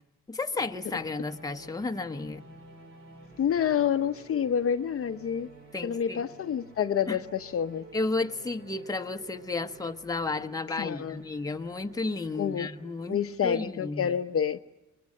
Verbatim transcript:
Você segue o Instagram das cachorras, amiga? Não, eu não sigo, é verdade. Tem Você que não me ser. passou o Instagram das cachorras. Eu vou te seguir para você ver as fotos da Lari na Bahia, Tá. amiga. Muito linda, Hum, me muito segue que eu linda. quero ver.